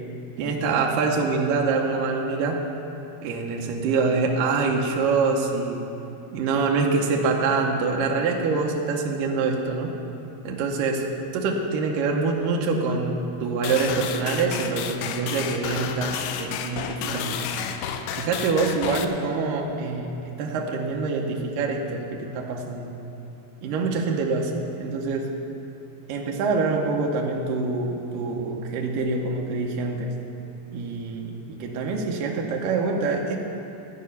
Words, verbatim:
tiene esta falsa humildad de alguna manera, en el sentido de, ay, yo sí, y no, no es que sepa tanto, la realidad es que vos estás sintiendo esto, ¿no? Entonces, todo esto tiene que ver mu mucho con tus valores personales y con tu conciencia que no estás identificando. Fíjate vos igual cómo eh, estás aprendiendo a identificar esto que te está pasando. Y no mucha gente lo hace. Entonces, empezá a valorar un poco también tu, tu criterio, como te dije antes. Y, y que también si llegaste hasta acá de vuelta, es